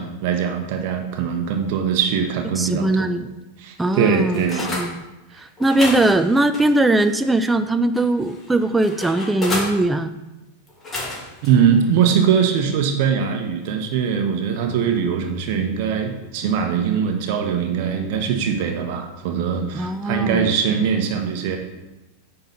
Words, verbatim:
来讲，大家可能更多的去坎昆比喜欢那里。朗多。对哦，对。是。那边的那边的人基本上他们都会不会讲一点英语啊？嗯，墨西哥是说西班牙语，但是我觉得它作为旅游城市，应该起码的英文交流应该应该是具备的吧，否则它应该哦，是面向这些